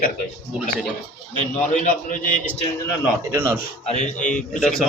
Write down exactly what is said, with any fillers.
বুল আছে। নর হইলো আপনার যে স্টেনজেলা নর, এটা নর। আর এই